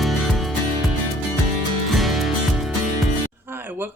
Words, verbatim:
Hi, welcome